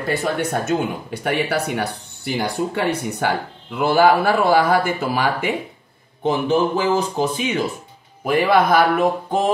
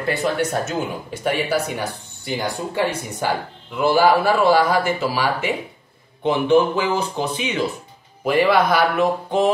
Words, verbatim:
peso al desayuno. Esta dieta sin, az sin azúcar y sin sal. Roda una rodaja de tomate con dos huevos cocidos. Puede bajarlo con